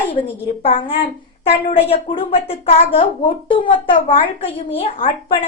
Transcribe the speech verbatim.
இவங்க இருப்பாங்க. தன்னுடைய குடும்பத்துக்காக ஒட்டுமொத்த வாழ்க்கையுமே அர்ப்பணம்